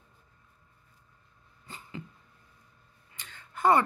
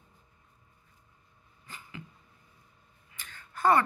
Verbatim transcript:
Hold